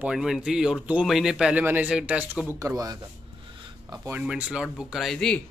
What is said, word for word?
appointment थी और दो महीने पहले मैंने इसे टेस्ट को बुक करवाया था, अपॉइंटमेंट स्लॉट बुक कराई थी